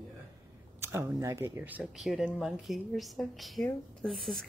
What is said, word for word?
Yeah. Oh, Nugget, you're so cute, and Monkey, you're so cute. This is